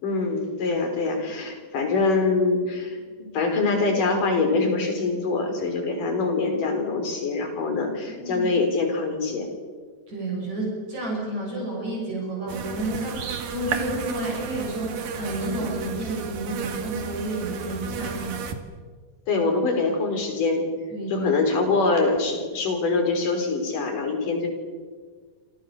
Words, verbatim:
嗯，对呀对呀，反正反正看他在家的话也没什么事情做，所以就给他弄点这样的东西，然后呢，相对也健康一些。对，我们会给他控制时间，就可能超过十十五分钟就休息一下，然后一天最